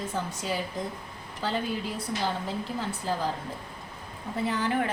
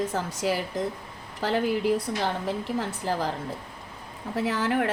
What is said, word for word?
സംശയമായിട്ട് പല വീഡിയോസും കാണുമ്പോൾ എനിക്ക് മനസ്സിലാവാറുണ്ട്. അപ്പോൾ ഞാനും ഇവിടെ